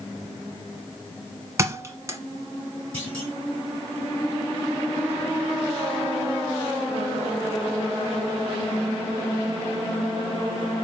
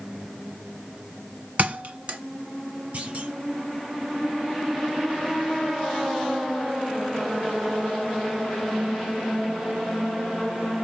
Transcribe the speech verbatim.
(no speech)